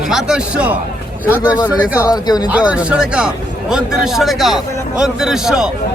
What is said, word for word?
সাতাশশো সাতাশশো টাকা উনত্রিশশো টাকা উনত্রিশশো